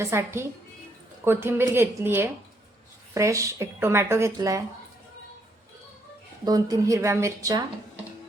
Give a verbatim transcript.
त्यासाठी कोथिंबीर घेतली आहे फ्रेश, एक टोमॅटो घेतला आहे, दोन तीन हिरव्या मिरच्या,